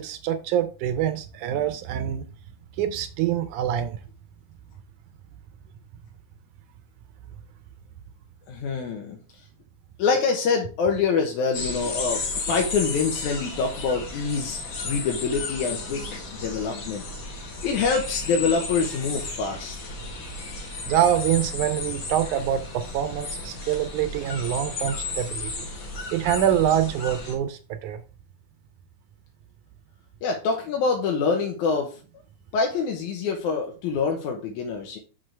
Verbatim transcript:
Structure prevents errors and keeps team aligned. Hmm. Like I said earlier as well, you know, uh, Python wins when we talk about ease, readability, and quick development. It helps developers move fast. Java wins when we talk about performance, scalability, and long-term stability. It handles large workloads better. Yeah, talking about the learning curve, Python is easier for to learn for beginners.